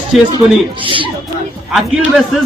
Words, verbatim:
చేసుకుని అఖిల్ వెర్సెస్